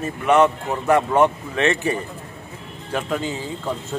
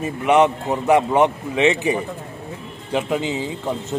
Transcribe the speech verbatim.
block Khordha block लेके जटनी